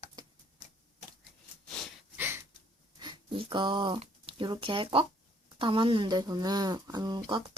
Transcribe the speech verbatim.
이거 이렇게 꽉 담았는데 저는 안 꽉